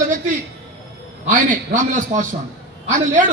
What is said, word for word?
వ్యక్తి ఆయనే రామ్ విలాస్ పాస్వాన్. ఆయన లేడు.